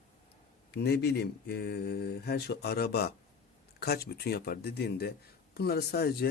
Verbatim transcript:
ne bileyim e, her şey araba kaç bütün yapar dediğinde bunları sadece